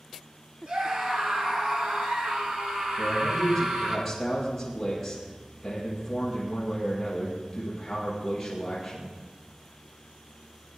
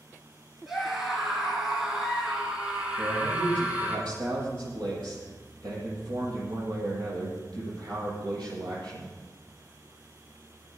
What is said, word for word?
There are hundreds, perhaps thousands of lakes that have been formed in one way or another through the power of glacial action.